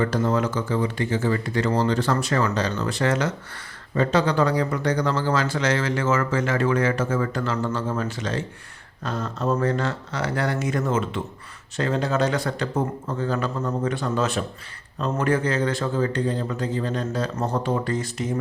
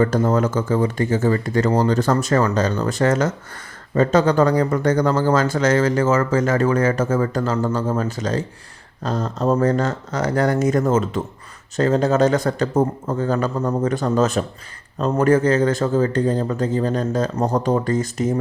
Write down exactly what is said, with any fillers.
വെട്ടുന്ന പോലൊക്കെ വൃത്തിക്കൊക്കെ വെട്ടിത്തരുമോ എന്നൊരു സംശയം ഉണ്ടായിരുന്നു. പക്ഷേ അതിൽ വെട്ടമൊക്കെ തുടങ്ങിയപ്പോഴത്തേക്ക് നമുക്ക് മനസ്സിലായി വലിയ കുഴപ്പമില്ല, അടിപൊളിയായിട്ടൊക്കെ വെട്ടുന്നുണ്ടെന്നൊക്കെ മനസ്സിലായി. അപ്പം പിന്നെ ഞാൻ അങ്ങ് ഇരുന്ന് കൊടുത്തു. പക്ഷേ ഇവൻ്റെ കടയിലെ സെറ്റപ്പും ഒക്കെ കണ്ടപ്പോൾ നമുക്കൊരു സന്തോഷം. അപ്പോൾ മുടിയൊക്കെ ഏകദേശമൊക്കെ വെട്ടി കഴിഞ്ഞപ്പോഴത്തേക്ക് ഇവൻ എൻ്റെ മുഖത്തോട്ട് ഈ സ്റ്റീം